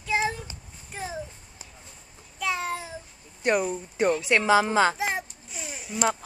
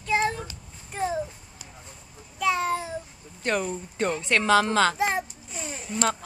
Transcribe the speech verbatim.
Tuh, tuh, say mama. Ma